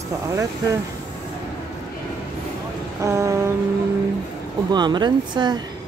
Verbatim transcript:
toalety. Um, umyłam ręce